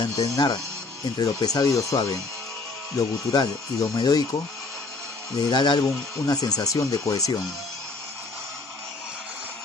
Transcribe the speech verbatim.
alternar entre lo pesado y lo suave, lo gutural y lo melódico, le da al álbum una sensación de cohesión.